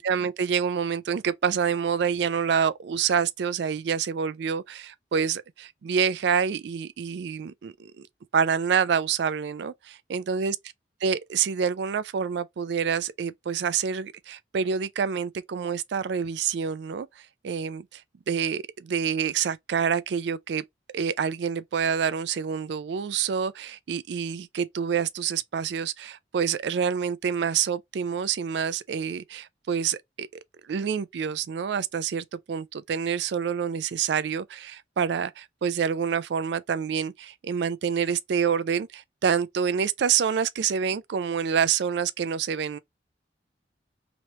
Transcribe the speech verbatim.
definitivamente llega un momento en que pasa de moda y ya no la usaste, o sea, y ya se volvió, pues, vieja y y y, mm, para nada usable, ¿no? Entonces, eh, si de alguna forma pudieras, eh, pues, hacer periódicamente como esta revisión, ¿no? Em, de de sacar aquello que, eh, alguien le pueda dar un segundo uso y y que tú veas tus espacios, pues, realmente más óptimos y más, eh, pues, eh, limpios, ¿no? Hasta cierto punto, tener solo lo necesario para, pues, de alguna forma también, eh, mantener este orden, tanto en estas zonas que se ven como en las zonas que no se ven.